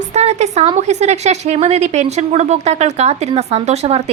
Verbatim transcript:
സംസ്ഥാനത്തെ സാമൂഹ്യ സുരക്ഷാ ക്ഷേമനിധി പെൻഷൻ ഗുണഭോക്താക്കൾ കാത്തിരുന്ന സന്തോഷ വാർത്ത